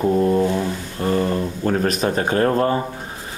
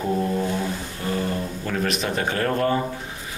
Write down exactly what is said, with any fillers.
cu uh, Universitatea Craiova.